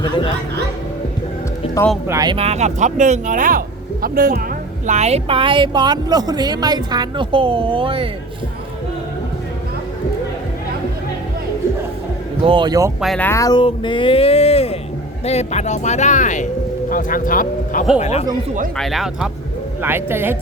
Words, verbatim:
ไปเลยนะไอ้โต้งไหลมากับท็อปหนึ่งเอาแล้วท็อปหนึ่งไหลไปบอลลูกนี้ไม่ทันโอ้โหโบยกไปแล้วลูกนี้เต้ปัดออกมาได้เข้าทางท็อปท็อปไปแล้วไปแล้วท็อปไหลใจให้